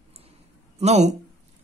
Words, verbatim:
Now,